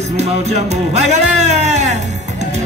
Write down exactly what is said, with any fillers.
Mal de amor, vai galera!